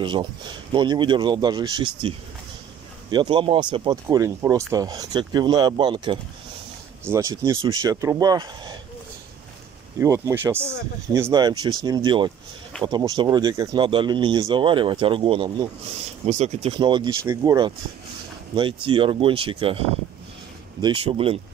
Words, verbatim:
Но он не выдержал даже из шести. И отломался под корень, просто как пивная банка, значит, несущая труба. И вот мы сейчас не знаем, что с ним делать. Потому что вроде как надо алюминий заваривать аргоном. Ну, высокотехнологичный город. Найти аргонщика. Да еще, блин,